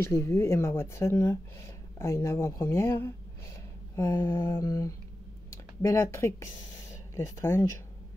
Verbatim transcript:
Je l'ai vu, Emma Watson à une avant-première. Euh, Bellatrix Lestrange,